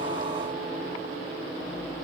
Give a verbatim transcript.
(no speech)